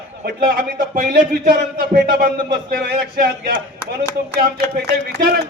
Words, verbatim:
म्हटलं आम्ही तर पहिलेच विचारांचा फेटा बांधून बसलेलो आहे, लक्षात घ्या. म्हणून तुमचे आमचे फेटे विचारांचे